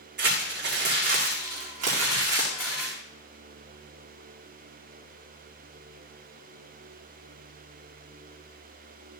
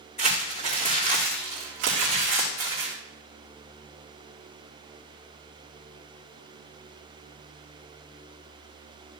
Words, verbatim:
(no speech)